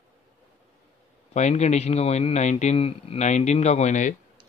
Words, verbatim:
Fine condition का coin है, nineteen nineteen का कॉइन है।